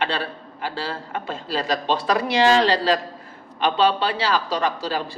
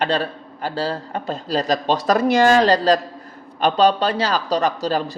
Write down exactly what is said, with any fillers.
ada ada apa ya, lihat-lihat posternya, hmm. lihat-lihat apa-apanya, aktor-aktor yang bisa